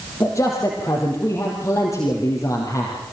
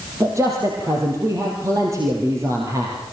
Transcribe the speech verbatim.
But just at present, we have plenty of these on hand.